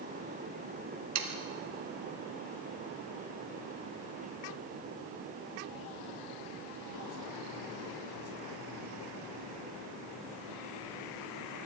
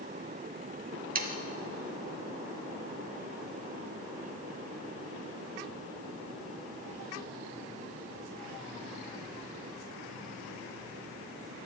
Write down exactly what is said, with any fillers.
(no speech)